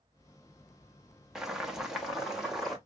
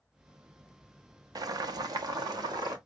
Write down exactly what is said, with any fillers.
(no speech)